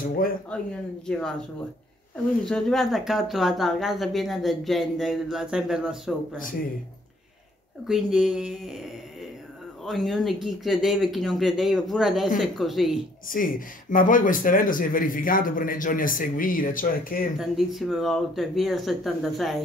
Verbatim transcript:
Ognuno diceva la sua. E quindi sono arrivata accanto alla casa piena di gente, sempre là sopra. Sì. Quindi eh, ognuno, chi credeva e chi non credeva, pure adesso mm. è così. Sì, ma poi questo evento si è verificato pure nei giorni a seguire, cioè che... Tantissime volte, fino al settantasei.